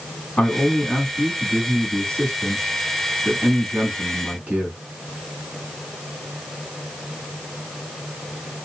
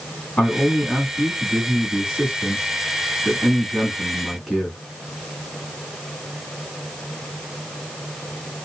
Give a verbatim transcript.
I only ask you to give me the assistance that any gentleman might give.